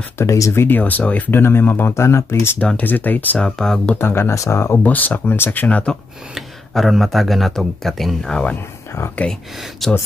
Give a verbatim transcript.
today's video. So if doon na may mapangutana, please don't hesitate sa pagbutang ka na sa ubos sa comment section nato aron mataga natog katin-awan. Okay, so